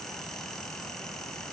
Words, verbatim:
(no speech)